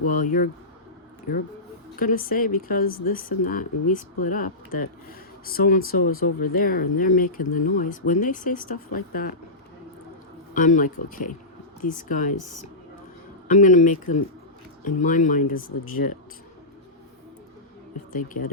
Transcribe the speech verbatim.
well, you're you're gonna say because this and that, and we split up, that so-and-so is over there and they're making the noise. When they say stuff like that, I'm like, okay, these guys, I'm gonna make them, in my mind, as legit if they get it.